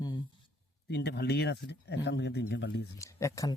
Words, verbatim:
তিনটে ফালিয়ে আছে একখান থেকে তিনটে ফালিয়েছে একখান